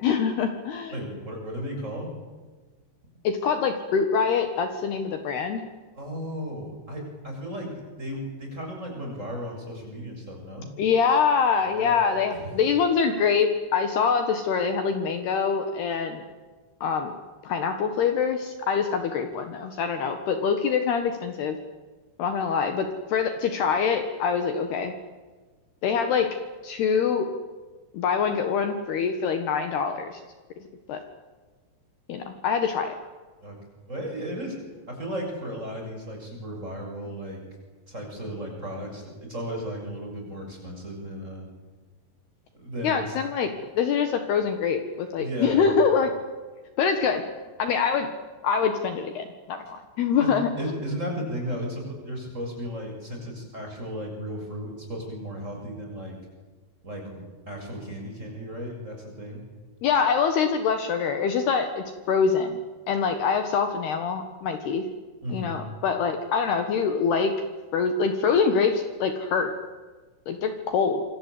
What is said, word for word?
It's called, like, Fruit Riot, that's the name of the brand. Yeah, yeah, they these ones are great. I saw at the store they had, like, mango and, um, pineapple flavors. I just got the grape one though, so I don't know. But low key, they're kind of expensive. I'm not gonna lie. But for the, to try it, I was like, okay. They had like two buy one get one free for like nine dollars. It's crazy, but you know, I had to try it. Yeah, it's in like this is just a frozen grape with like, like, but it's good. I mean, I would I would spend it again. Not gonna lie. Yeah, I will say it's like less sugar. It's just that it's frozen, and like I have soft enamel in my teeth, you know. But like I don't know if you like frozen, like frozen grapes, like hurt, like they're cold.